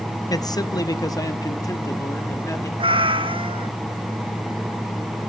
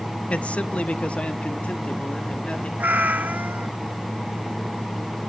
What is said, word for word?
It's simply because I am too attentive or independent.